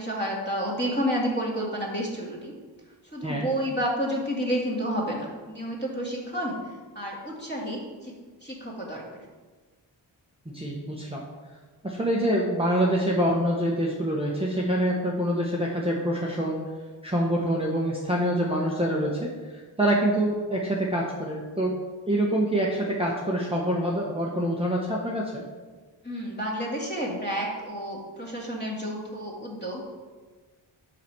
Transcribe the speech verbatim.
সহায়তা ও দীর্ঘমেয়াদী পরিকল্পনা বেশ জরুরি। শুধু হ্যাঁ। বই বা প্রযুক্তি দিলেই কিন্তু হবে না। নিয়মিত প্রশিক্ষণ আর উৎসাহী শি- শিক্ষকও দরকার। জি, বুঝলাম। আসলে এই যে বাংলাদেশে বা অন্য যে দেশগুলো রয়েছে সেখানে আপনার কোনো দেশে দেখা যায় প্রশাসন, সংগঠন এবং স্থানীয় যে মানুষ যারা রয়েছে তারা কিন্তু একসাথে কাজ করে। তো এরকম কি একসাথে কাজ করে সফল হবে হওয়ার কোনো উদাহরণ আছে আপনার কাছে? হুম, বাংলাদেশে ব্র্যাক ও প্রশাসনের যৌথ উদ্যোগ